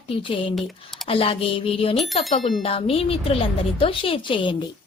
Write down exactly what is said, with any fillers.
Active చేయండి. అలాగే వీడియోని తప్పకుండా మీ మిత్రులందరితో షేర్ చేయండి.